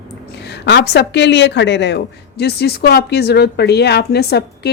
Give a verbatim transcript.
आप सबके लिए खड़े रहे हो, जिस जिसको आपकी ज़रूरत पड़ी है आपने सबके